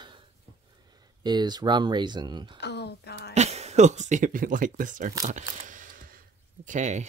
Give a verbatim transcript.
is rum raisin. Oh, God. We'll see if you like this or not. Okay.